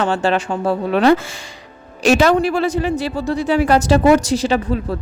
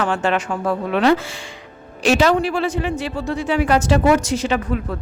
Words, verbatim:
আমার দ্বারা সম্ভব হলো না। এটা উনি বলেছিলেন যে পদ্ধতিতে আমি কাজটা করছি সেটা ভুল পদ্ধতি।